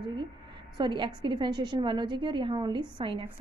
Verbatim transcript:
जाएगी, sorry x की differentiation one हो जाएगी और यहाँ ओनली साइन एक्स